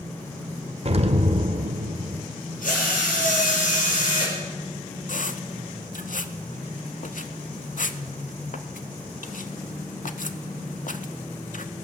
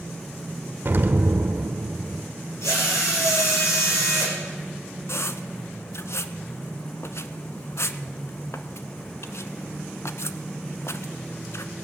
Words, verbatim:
(no speech)